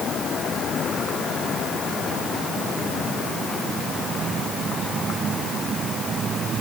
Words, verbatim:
(no speech)